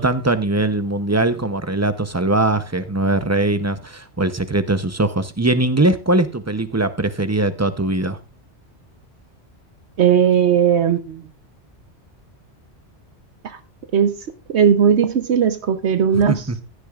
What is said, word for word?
tanto a nivel mundial como Relatos Salvajes, Nueve Reinas o El Secreto de sus Ojos. Y en inglés, ¿cuál es tu película preferida de toda tu vida? Eh, es, es muy difícil escoger unas.